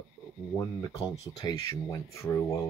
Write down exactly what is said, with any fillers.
when the consultation went through, well,